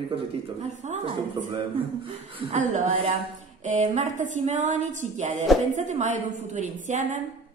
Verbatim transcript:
Ricordi i titoli? Alfa. Questo è un problema. Allora, eh, Marta Simeoni ci chiede: pensate mai ad un futuro insieme?